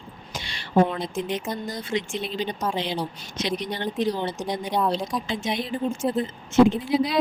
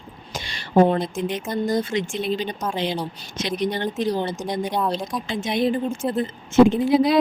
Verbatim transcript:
ഓണത്തിൻ്റെയൊക്കെ അന്ന് ഫ്രിഡ്ജില്ലെങ്കിൽ പിന്നെ പറയണം. ശരിക്കും ഞങ്ങൾ തിരുവോണത്തിൻ്റെ അന്ന് രാവിലെ കട്ടൻ ചായയാണ് കുടിച്ചത്. ശരിക്കും ഞങ്ങൾ